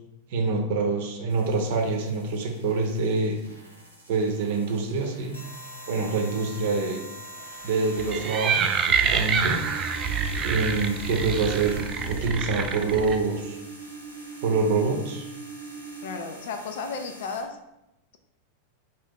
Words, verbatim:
en otros, en otras áreas, en otros sectores de, pues, de la industria, ¿sí? Bueno, la industria de, de, de los trabajos, eh, que pues va a ser utilizada por los, por los robots. Claro, o sea, cosas delicadas